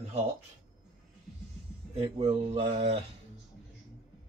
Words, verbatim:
and hot, it will uh,